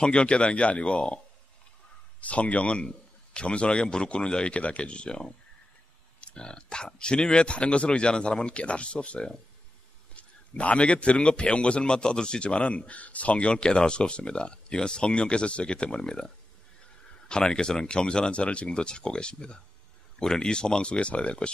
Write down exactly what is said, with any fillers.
성경을 깨닫는 게 아니고 성경은 겸손하게 무릎 꿇는 자에게 깨닫게 해주죠. 다, 주님 외에 다른 것을 의지하는 사람은 깨달을 수 없어요. 남에게 들은 거 배운 것을만 떠들 수 있지만은 성경을 깨달을 수가 없습니다. 이건 성령께서 쓰셨기 때문입니다. 하나님께서는 겸손한 자를 지금도 찾고 계십니다. 우리는 이 소망 속에 살아야 될 것입니다.